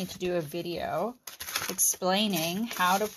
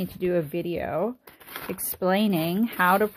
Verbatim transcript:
to do a video explaining how to